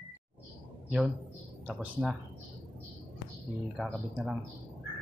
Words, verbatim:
Yun, tapos na. Ikakabit na lang.